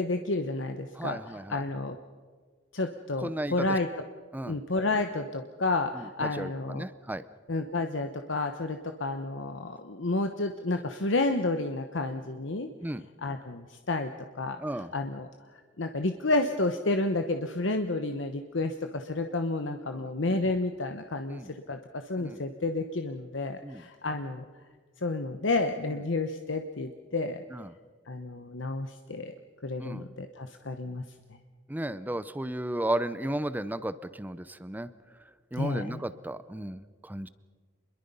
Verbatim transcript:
できるじゃないですか。はいはいはい。あの、ちょっこんとな言い方しポライトうん。うん、ポライトとか、うん、カジあュアルとかね、のはい。うん、カジュアルとか、それとかあの、もうちょっとなんかフレンドリーな感じに、うん。あの、したいとか、うん。あの、なんかリクエストをしてるんだけど、フレンドリーなリクエストか、それかもうなんかもう命令みたいな感じにすうん。るかとか、そういうのうん。設定できるので、うん。あの、そういうのでレビューしてって言って、うん。あの、直してくれうん。るので助かりますね。ね、だからそういうあれ、今までなかった機能ですよね。今までなかええ。った、うん、感じ